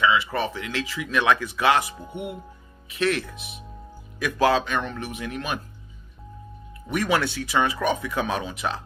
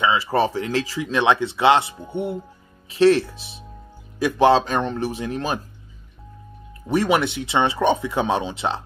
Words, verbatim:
Terrence Crawford, and they treating it like it's gospel. Who cares if Bob Arum lose any money? We want to see Terrence Crawford come out on top.